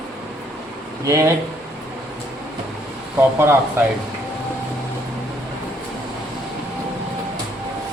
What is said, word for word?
ये है copper oxide,